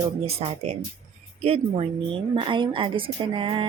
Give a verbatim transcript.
loob niya sa atin. Good morning, maayong aga sa tanan.